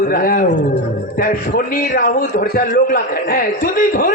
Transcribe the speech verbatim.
শনি রাহু ধরতে লোক লাগে, হ্যাঁ যদি ধরে